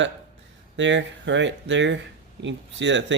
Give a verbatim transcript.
There, right there, you can see that thing.